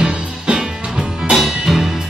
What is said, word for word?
(no speech)